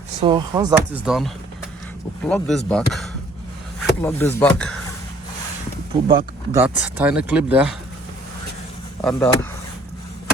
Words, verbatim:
So once that is done, we'll plug this back, plug this back, put back that tiny clip there, and uh,